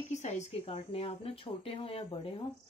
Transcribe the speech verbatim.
एक ही साइज के काटने हैं आपने, छोटे हो या बड़े हो।